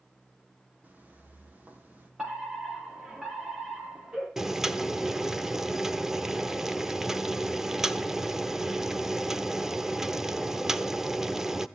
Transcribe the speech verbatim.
(no speech)